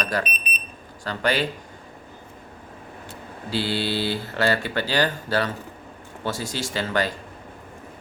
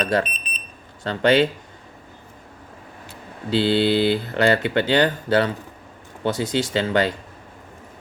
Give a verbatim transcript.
agar sampai di layar keypadnya dalam posisi standby.